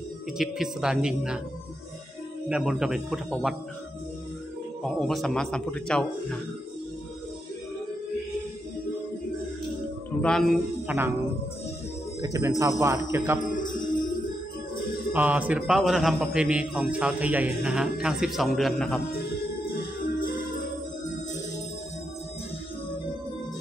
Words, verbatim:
พิจิตรพิสดารยิ่งนะด้านบนก็เป็นพุทธประวัติขององค์พระสัมมาสัมพุทธเจ้านะตรงด้านผนังก็จะเป็นภาพวาดเกี่ยวกับศิลปะวัฒนธรรมประเพณีของชาวไทยใหญ่นะฮะทั้งสิบสองเดือนนะครับ